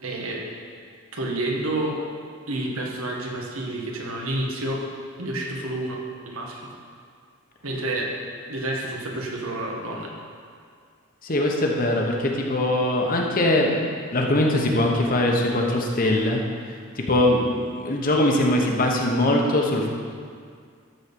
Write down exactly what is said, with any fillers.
Ehm, togliendo i personaggi maschili che c'erano all'inizio, ne è uscito solo uno di maschio, mentre del resto sono sempre uscite solo donne. Sì, questo è vero, perché tipo anche l'argomento si può anche fare sui quattro stelle. Tipo, il gioco mi sembra che si basi molto sul